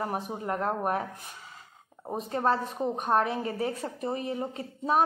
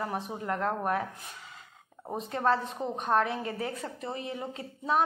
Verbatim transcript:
मसूर लगा हुआ है। उसके बाद इसको उखाड़ेंगे। देख सकते हो ये लोग कितना